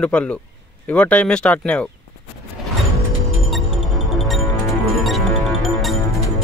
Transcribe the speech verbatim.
Pallu your time start now.